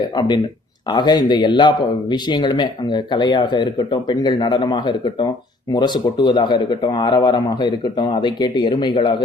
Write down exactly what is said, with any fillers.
அப்படின்னு. ஆக இந்த எல்லா விஷயங்களுமே அங்கே கலையாக இருக்கட்டும், பெண்கள் நடனமாக இருக்கட்டும், முரசு கொட்டுவதாக இருக்கட்டும், ஆரவாரமாக இருக்கட்டும், அதை கேட்டு எருமைகளாக